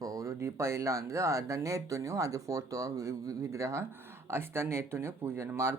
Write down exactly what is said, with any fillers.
ಅವರು ದೀಪ ಇಲ್ಲ ಅಂದರೆ ಅದನ್ನೇ ಎತ್ತು ನೀವು, ಹಾಗೆ ಫೋಟೋ ವಿಗ್ರಹ ಅಷ್ಟನ್ನೇ ಎತ್ತು ನೀವು ಪೂಜೆಯನ್ನು ಮಾಡ್ಕೊ